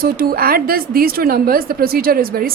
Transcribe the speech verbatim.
So to add this, these two numbers, the procedure is very